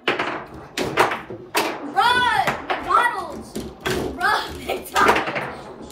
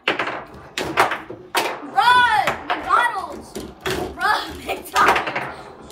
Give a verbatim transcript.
Run! McDonald's! Run! McDonald's!